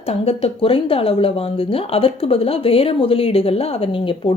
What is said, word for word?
தங்கத்தை குறைந்த அளவில் வாங்குங்க. அதற்கு பதிலாக வேறு முதலீடுகளில் அதை நீங்கள் போடுங்க.